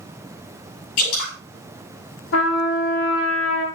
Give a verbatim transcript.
(no speech)